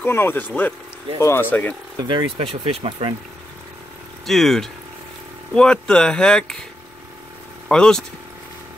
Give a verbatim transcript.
What's going on with his lip? Yeah, Hold on a second. It's a very special fish, my friend. Dude, what the heck? Are those...